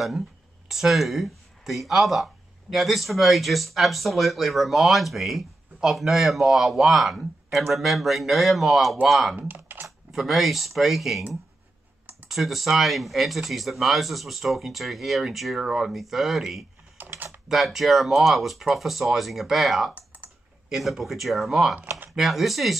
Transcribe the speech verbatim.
to the other. Now this for me just absolutely reminds me of Nehemiah one, and remembering Nehemiah one, for me, speaking to the same entities that Moses was talking to here in Deuteronomy thirty, that Jeremiah was prophesying about in the book of Jeremiah. Now, this is